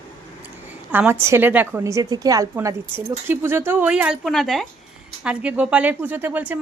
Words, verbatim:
আমার ছেলে দেখো নিজে থেকে আলপনা দিচ্ছে, লক্ষ্মী পুজোতেও ওই আলপনা দেয়, আজকে গোপালের পুজোতে বলছে